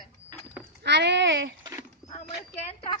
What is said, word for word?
আরে আমার কেন